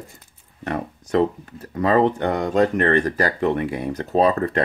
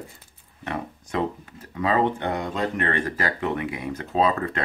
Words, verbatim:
Now, so Marvel uh, Legendary is a deck building game. It's a cooperative deck